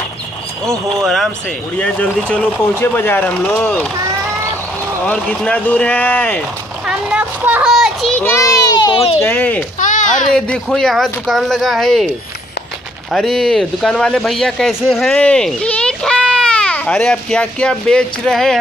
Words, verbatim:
ओहो आराम से। गुड़िया जल्दी चलो, पहुँचे बाजार हम लोग। हाँ। और कितना दूर है? हम लोग पहुँच ही गए। पहुँच गए। हाँ। अरे देखो यहाँ दुकान लगा है। अरे दुकान वाले भैया कैसे हैं? ठीक है। अरे आप क्या क्या बेच रहे हैं?